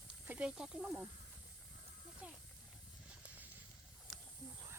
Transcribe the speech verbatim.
Phải về chặt cái nó mồm.